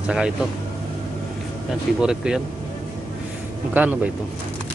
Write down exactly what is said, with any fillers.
Saka ito. Yan, favorite ko yan. Magkano ba ito?